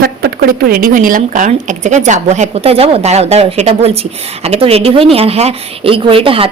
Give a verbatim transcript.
ফটফট করে একটু রেডি হয়ে নিলাম, কারণ এক জায়গায় যাবো। হ্যাঁ, কোথায় যাবো দাঁড়াও দাঁড়াও সেটা বলছি, আগে তো রেডি হয়নি। আর হ্যাঁ, এই ঘড়িটা হাত